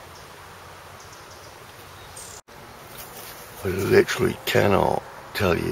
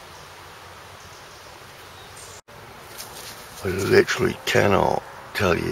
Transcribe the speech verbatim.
I literally cannot tell you